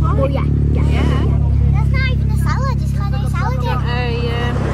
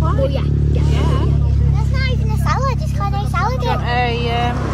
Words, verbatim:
Well, yeah. Yeah. yeah. That's not even a salad. It's called a salad. A, um,